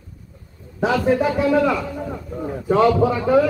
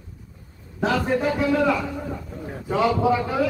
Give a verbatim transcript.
Da seda kanala. Jawab para kawe.